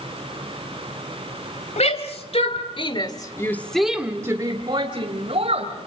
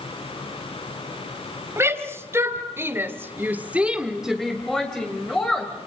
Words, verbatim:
Mister Enos, you seem to be pointing north.